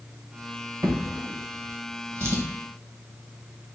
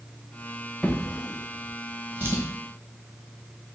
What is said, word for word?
(no speech)